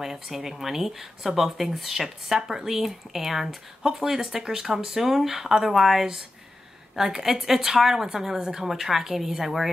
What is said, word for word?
way of saving money. So both things shipped separately, and hopefully the stickers come soon. Otherwise, like, it's, it's hard when something doesn't come with tracking because I worry